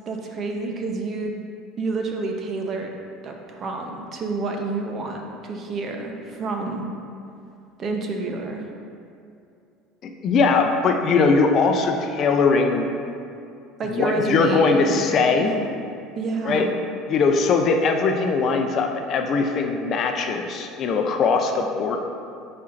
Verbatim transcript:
That's crazy 'cause you you literally tailored the prompt to what you want to hear from the interviewer. Yeah, but you know, you're also tailoring Like what yours you're going to being say, Yeah. right? You know, so that everything lines up and everything matches, you know, across the board.